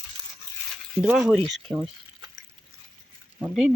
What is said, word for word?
Два горішки ось. Один